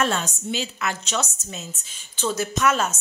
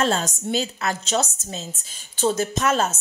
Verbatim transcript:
palace made adjustments to the palace